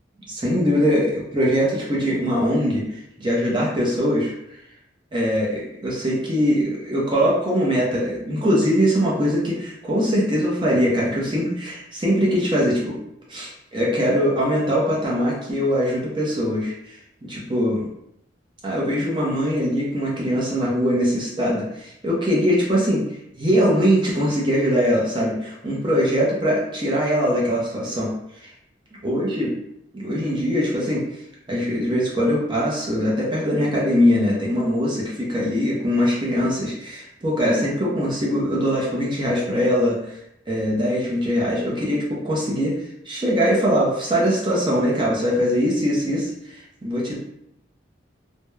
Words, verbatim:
Sem dúvida, projeto tipo de uma O N G, de ajudar pessoas, é, eu sei que eu coloco como meta. Inclusive, isso é uma coisa que com certeza eu faria, cara, que eu sempre, sempre quis fazer. Tipo, eu quero aumentar o patamar que eu ajudo pessoas. Tipo, ah, eu vejo uma mãe ali com uma criança na rua necessitada. Eu queria, tipo assim, realmente conseguir ajudar ela, sabe? Um projeto para tirar ela daquela situação. Hoje, hoje em dia, tipo assim, às vezes, de vez em quando eu passo, até perto da minha academia, né? Tem uma moça que fica ali com umas crianças. Pô, cara, sempre que eu consigo, eu dou lá, tipo, vinte reais pra ela, é, dez, vinte reais. Eu queria, tipo, conseguir chegar e falar, sai da situação, né, cara? Você vai fazer isso, isso, isso. Vou te